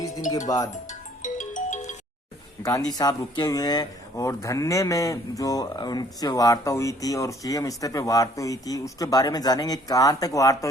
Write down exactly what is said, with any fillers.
बीस दिन के बाद गांधी साहब रुके हुए हैं और धन्य में जो उनसे वार्ता हुई थी और सीएम स्तर पे वार्ता हुई थी उसके बारे में जानेंगे। कहाँ तक वार्ता